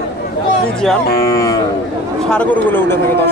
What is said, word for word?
Friesian ষাঁড় গরুগুলো উঠে থাকে।